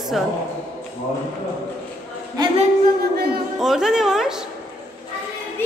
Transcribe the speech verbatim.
Evet baba ben... Orada ne var?